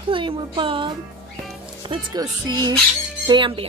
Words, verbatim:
playing with Bob. Let's go see Bam Bam.